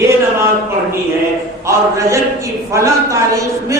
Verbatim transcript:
ये नमाज पढ़नी है और रजब की फला तारीख में